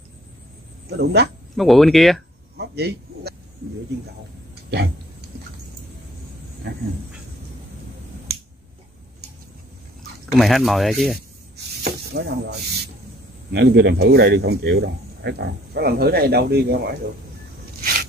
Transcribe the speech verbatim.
Nó đụng đất. Móc bụi bên kia. Móc gì? Dựa trên cầu. Trời. Cái mày hết mồi rồi chứ. Nói xong rồi. Nãy tôi làm thử ở đây đi không chịu đâu. Phải không? Có lần thử đây đâu đi ra ngoài được.